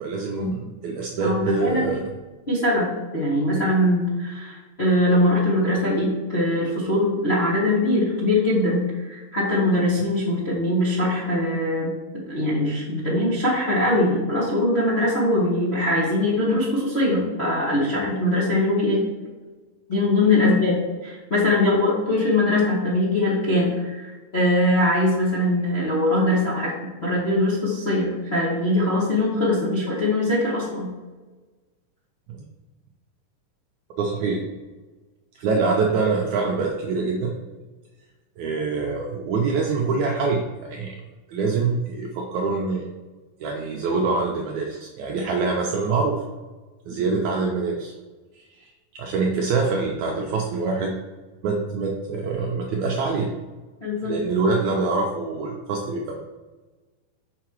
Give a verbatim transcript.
فلازم آه، الأسباب بس هي في سبب، يعني مثلًا آآ لمّا رُحت المدرسة لقيت آه، الفصول لأ عددها كبير، كبير جدًا، حتى المدرسين مش مهتمين بالشرح آه، يعني مش مهتمين بالشرح أوي، خلاص يقولوا ده مدرسة هو بي عايزين يدّوا دروس خصوصية، فالشرح في المدرسة يعملوا بيه إيه؟ دي من ضمن الأسباب. مثلًا بياخدوا وقت طويل في المدرسة، فبييجي هلكان، آآ عايز مثلًا لو وراه درس أو حاجة، فاضطر أدّي له دروس خصوصية، فبييجي خلاص اليوم خلص، ما فيش وقت إنه يذاكر أصلًا. ده صحيح. لا الأعداد بقى فعلا بقت كبيرة جدا. آه، ودي لازم يكون لها حل، يعني لازم يفكروا إن يعني يزودوا عدد المدارس، يعني دي حلها مثلا معروف، زيادة عدد المدارس عشان الكثافة بتاعت الفصل الواحد ما ت- ما ت- ما تبقاش عالية. بالضبط. لأن الولاد لما يعرفوا الفصل بيبقى